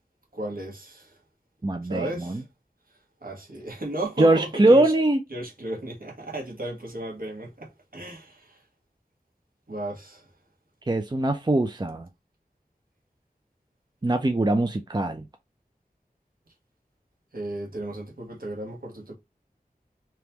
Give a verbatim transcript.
¿Cuál es? Matt Damon. Ah, sí. No. George Clooney. George, George Clooney. Yo también puse Matt Damon. Vas. Que es una fusa. Una figura musical. Eh, tenemos un tipo de pentagrama por tu